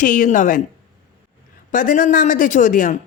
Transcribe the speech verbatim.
ചെയ്യുന്നവൻ. പതിനൊന്നാമത്തെ ചോദ്യം,